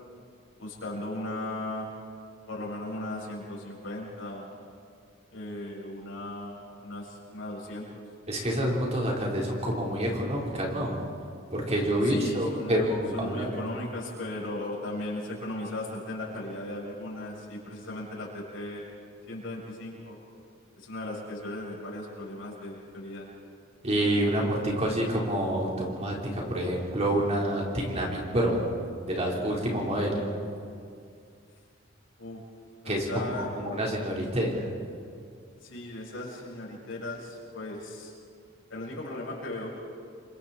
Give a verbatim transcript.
buscando una, por lo menos una ciento cincuenta, eh, una, unas, una doscientos. Es que esas motos acá son como muy económicas, ¿no? Porque yo he Sí, visto, son muy, pero son muy económicas, pero también se economiza bastante en la calidad de algunas y precisamente la T T ciento veinticinco es una de las que suele tener varios problemas de calidad. y una motico así como automática, por ejemplo, una Dynamic Pro de las últimos modelos, Uh, que es esa, como, como una señorita. sí, de esas señoriteras, pues el único problema que veo